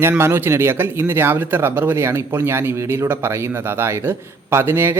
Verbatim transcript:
ഞാൻ മനോജ് നെടിയാക്കൽ. ഇന്ന് രാവിലത്തെ റബ്ബർ വിലയാണ് ഇപ്പോൾ ഞാൻ ഈ വീഡിയോയിലൂടെ പറയുന്നത്. അതായത് പതിനേഴ്